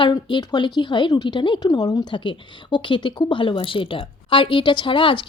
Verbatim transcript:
কারণ এর ফলে কি হয় রুটিটা না একটু নরম থাকে, ও খেতে খুব ভালোবাসে এটা। আর এটা ছাড়া আজকে